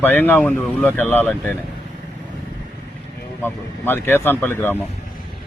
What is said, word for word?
భయంగా ఉంది ఊళ్ళోకి వెళ్ళాలంటేనే. మాకు మాది కేసాన్పల్లి గ్రామం.